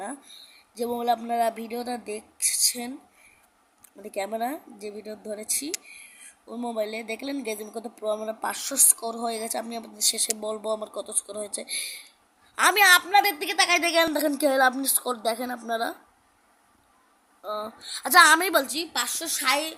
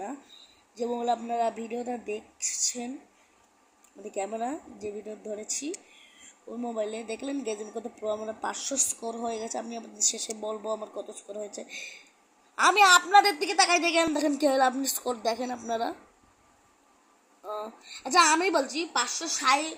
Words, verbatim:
যেমন আপনারা ভিডিওটা দেখছেন, মানে ক্যামেরা যে ভিডিও ধরেছি ওই মোবাইলে দেখলেন গেছে কত আমার পাঁচশো স্কোর হয়ে গেছে। আমি আপনাদের শেষে বলবো আমার কত স্কোর হয়েছে। আমি আপনাদের দিকে তাকাই দেখেন, দেখেন কি হলো, আপনি স্কোর দেখেন আপনারা। আচ্ছা আমি বলছি পাঁচশো ষাট